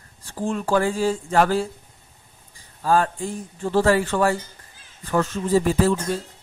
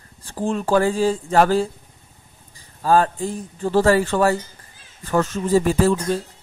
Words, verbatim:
School কলেজে যাবে। আর এই চোদ্দো তারিখ সবাই সরস্বতী পুজোয় মেতে উঠবে।